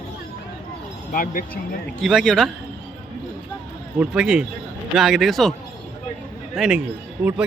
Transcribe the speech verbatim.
বাঘ দেখছি আমরা। কি পাখি ওটা? উট পাখি? আগে দেখেছো? তাই নাকি? উট পাখি